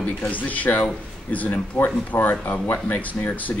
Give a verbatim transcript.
because this show is an important part of what makes New York City